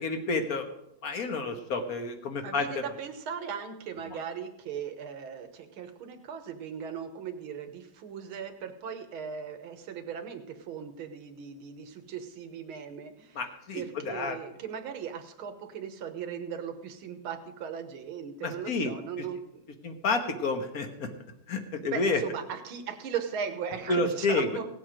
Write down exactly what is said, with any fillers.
E ripeto, ma io non lo so che come Ma viene da facciano pensare anche magari che ehm, ceh che alcune cose vengano, come dire, diffuse per poi, ehm, essere veramente fonte di di di di successivi meme, Ma sì, può perché che darsi. magari a scopo, che ne so, di renderlo più simpatico alla gente, Ma non lo so, sì, non più si non più simpatico è Beh, insomma, vero. a chi a chi lo segue, A chi ecco, lo segue. diciamo.